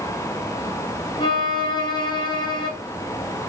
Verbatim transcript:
(no speech)